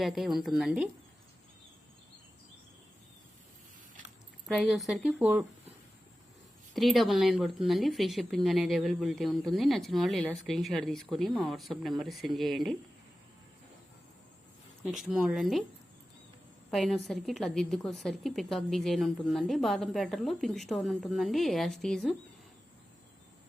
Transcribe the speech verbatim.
ప్యాకే ఉంటుందండి. ప్రైస్ వచ్చేసరికి four three double nine పడుతుందండి. ఫ్రీ షిప్పింగ్ అనేది అవైలబిలిటీ ఉంటుంది. నచ్చిన వాళ్ళు ఇలా స్క్రీన్ షాట్ తీసుకొని మా వాట్సాప్ నెంబర్కి సెండ్ చేయండి. నెక్స్ట్ మోడల్ అండి. పైన వచ్చేసరికి ఇట్లా దిద్దుకు వచ్చేసరికి పికాక్ డిజైన్ ఉంటుందండి. బాదం ప్యాటర్న్లో పింక్ స్టోన్ ఉంటుందండి. యాస్టీజ్